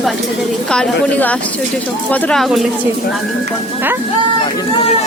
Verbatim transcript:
বাচ্চাদের কাল্পনিক আশ্চর্য সব কত টাকা করে নিচ্ছে? হ্যাঁ